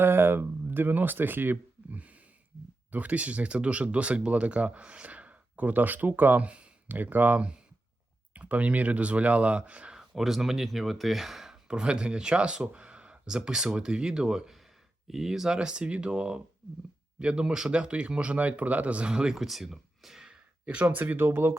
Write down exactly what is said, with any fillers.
дев'яностих і двохтисячних це досить, досить була така крута штука, яка в певній мірі дозволяла урізноманітнювати проведення часу, записувати відео. І зараз ці відео, я думаю, що дехто їх може навіть продати за велику ціну. Якщо вам це відео було